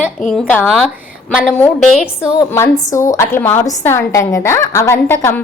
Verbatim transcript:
ఇంకా మనము dates months అట్లా మారుస్తూ ఉంటాం కదా, అవంతా కం